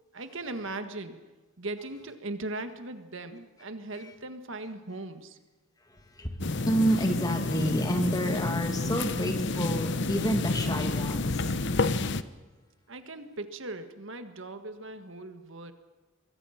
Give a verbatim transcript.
I can imagine getting to interact with them and help them find homes. Mm, exactly, and they are so grateful, even the shy ones. I can picture it. My dog is my whole world.